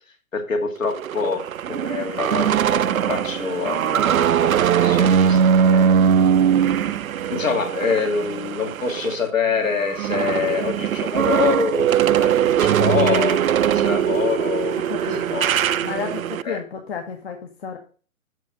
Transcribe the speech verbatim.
perché purtroppo è un lavoro che faccio a... Insomma, eh, non posso sapere se oggi c'è un lavoro o no, se lavoro, se no. È un po' te che fai questa